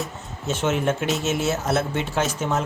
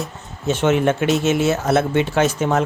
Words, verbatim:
ये सॉरी लकड़ी के लिए अलग बिट का इस्तेमाल